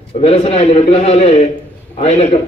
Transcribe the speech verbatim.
వెలసిన ఆయన విగ్రహాలే ఆయన